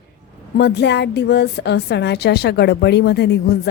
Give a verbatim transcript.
मधले आठ दिवस सणाच्या अशा गडबडीमध्ये निघून